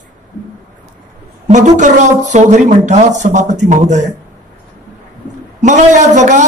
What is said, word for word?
मधुकरराव चौधरी म्हणतात, सभापती महोदय, मला या जगात